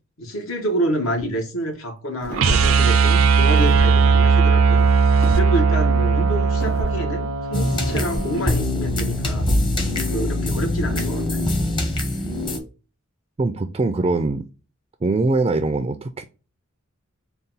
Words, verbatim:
실질적으로는 많이 레슨을 받거나 여자들에게 동아리에 가입을 많이 하시더라고요. 그래도 일단 뭐 운동 시작하기에는 통체랑 목만 있으면 되니까 그렇게 어렵진 않은 것 같아요. 그럼 보통 그런 동호회나 이런 건 어떻게